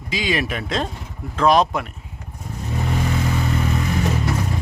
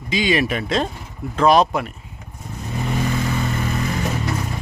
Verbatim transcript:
D ఏంటంటే drop అని.